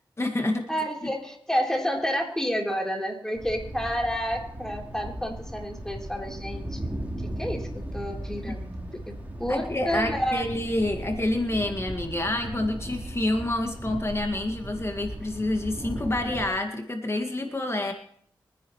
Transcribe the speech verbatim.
Ai, você tem a sessão terapia agora, né? Porque, caraca, sabe quando você olha no espelho e fala, gente, o que, que é isso que eu tô virando? Porque, puta Aque- merda. Aquele, aquele meme, amiga. Ai, quando te filmam espontaneamente, você vê que precisa de cinco bariátrica, três lipolé.